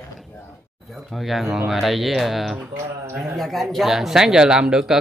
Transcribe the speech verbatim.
Thôi ra ngồi ngoài đây với uh, dạ, sáng giờ làm được